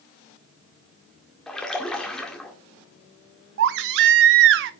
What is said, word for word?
(no speech)